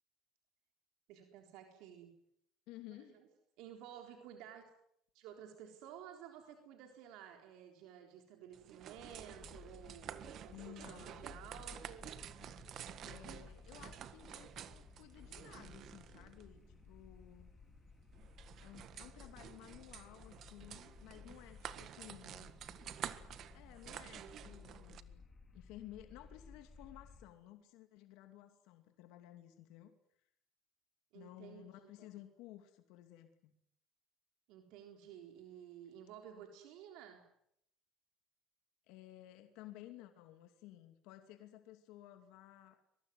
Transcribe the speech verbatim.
Deixa eu pensar aqui. Uhum. Envolve cuidar de outras pessoas ou você cuida, sei lá, eh, de a de estabelecimento ou da construção de algo? É, eu acho que eu cuido de nada, assim, sabe? Tipo, é um, é um trabalho manual, assim, mas não é tipo assim. É, não é tipo. Enfermeira. Não precisa de formação, não precisa de graduação para trabalhar nisso, entendeu? Não, não é Entendi, preciso um curso, por exemplo. entendi. E envolve rotina? É, também não, assim, pode ser que essa pessoa vá.